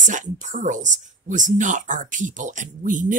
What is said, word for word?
satin pearls was not our people, and we knew